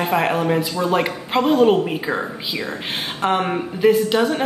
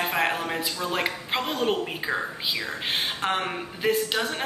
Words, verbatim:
sci-fi elements were like probably a little weaker here. Um, this doesn't